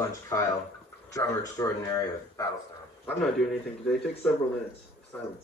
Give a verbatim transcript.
Lunch, Kyle, drummer extraordinary of Battlestone. I'm not doing anything today. Take several minutes. Silence.